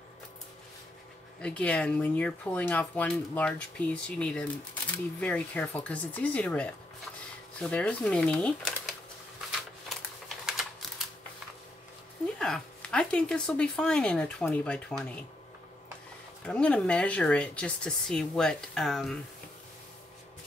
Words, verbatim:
Again, when you're pulling off one large piece, you need to be very careful because it's easy to rip. So there's Minnie. Yeah, I think this will be fine in a twenty by twenty. But I'm going to measure it just to see what... Um,